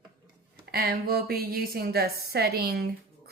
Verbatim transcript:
And we'll be using the setting